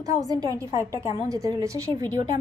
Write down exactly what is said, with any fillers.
two thousand twenty ফাইভটা কেমন যেতে চলেছে সেই ভিডিওটা